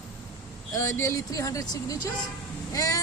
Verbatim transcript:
uh, nearly three hundred signatures. And